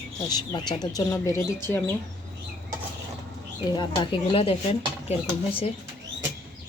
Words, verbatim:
বাচ্চাদের জন্য বেড়ে দিচ্ছি আমি। এই আর বাকিগুলো দেখেন কীরকম হয়েছে।